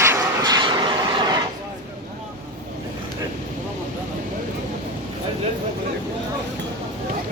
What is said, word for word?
(no speech)